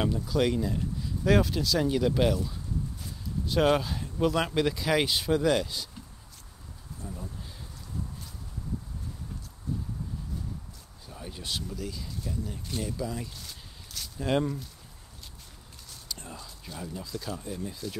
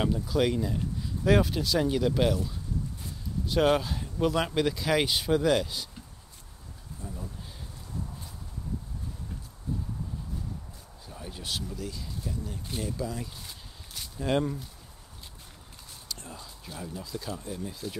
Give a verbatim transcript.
and clean it. They often send you the bill. So will that be the case for this? Hang on. Sorry, just somebody getting nearby. Um, oh, driving off, they can't hear me if they're driving.